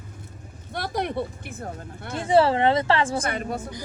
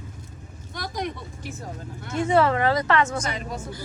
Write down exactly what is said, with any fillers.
যতই হোক কিছু হবে না, কিছু হবে না, পাঁচ বছর বছর